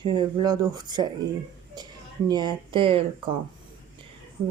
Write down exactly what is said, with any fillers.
w lodówce i nie tylko.